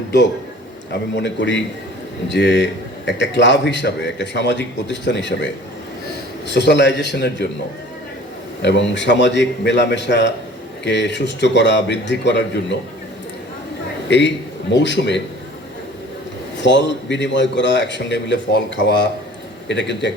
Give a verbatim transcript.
উদ্যোগ আমি মনে করি যে একটা ক্লাব হিসাবে, একটা সামাজিক প্রতিষ্ঠান হিসাবে সোশ্যালাইজেশনের জন্য এবং সামাজিক মেলামেশাকে সুস্থ করা, বৃদ্ধি করার জন্য এই মৌসুমে ফল বিনিময় করা, একসঙ্গে মিলে ফল খাওয়া, এটা কিন্তু